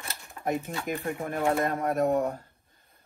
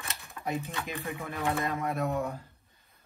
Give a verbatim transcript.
I think ये fit होने वाला है हमारा